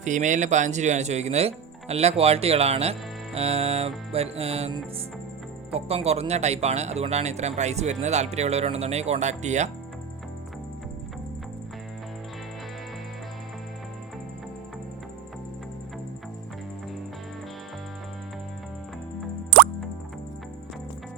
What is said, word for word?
ഫീമെയിലിന് പതിനഞ്ച് രൂപയാണ് ചോദിക്കുന്നത്. നല്ല ക്വാളിറ്റികളാണ്, പൊക്കം കുറഞ്ഞ ടൈപ്പാണ്, അതുകൊണ്ടാണ് ഇത്രയും പ്രൈസ് വരുന്നത്. താല്പര്യമുള്ളവരുണ്ടെന്നുണ്ടെങ്കിൽ കോൺടാക്ട് ചെയ്യുക.